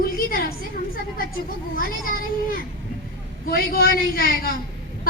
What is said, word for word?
School की तरफ से हम सभी बच्चों को गोवा ले जा रहे हैं। कोई गोवा नहीं जाएगा।